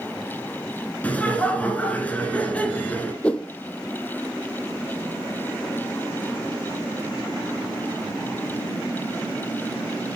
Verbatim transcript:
(no speech)